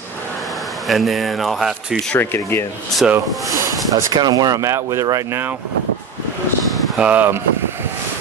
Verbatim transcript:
and then I'll have to shrink it again. So that's kind of where I'm at with it right now. Um,